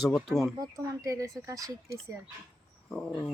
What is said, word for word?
বর্তমান বর্তমান টেইলর্সে কাজ শিখতেছি আর কি।